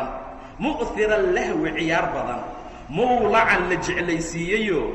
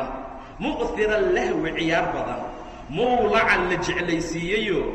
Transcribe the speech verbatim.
mu'thira lahwi ciyaar badan mawlacan la jeclaysiiyayo